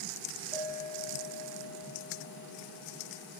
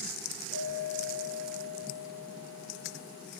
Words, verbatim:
(no speech)